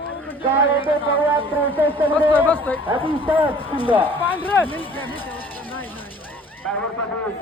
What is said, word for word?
अतिशय सुंदर